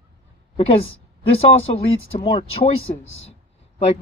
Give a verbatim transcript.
Because this also leads to more choices. Like